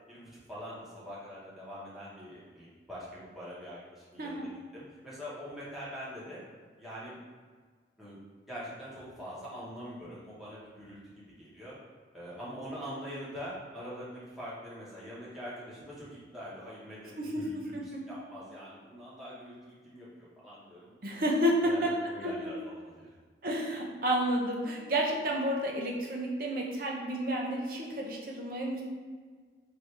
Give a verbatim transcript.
Bir buçuk falan sabaha kadar da devam eden bir, bir başka bir bara bir arkadaşımın yanına gittim. Mesela on metre bende de yani gerçekten çok fazla anlamıyorum. O bana bir gürültü gibi geliyor. Ee, ama onu anlayanı da aralarındaki farkları mesela yanındaki arkadaşım da çok iddialı. Hayır Metin gürültü müzik yapmaz yani. Bundan daha gürültülü kim yapıyor falan diyorum. Yani, anladım. Gerçekten bu arada elektronikte metal bilmeyenler için karıştırılmaya